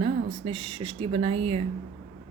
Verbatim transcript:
ना, उसने सृष्टि बनाई है।